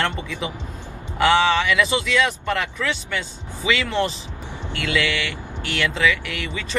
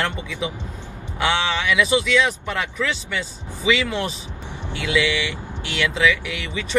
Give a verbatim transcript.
un poquito. Uh, en esos días para Christmas fuimos y le y entre y we